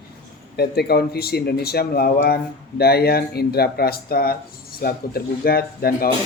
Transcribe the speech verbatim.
P T Kawan Visi Indonesia melawan Dayan Indra Prasta selaku tergugat dan kawan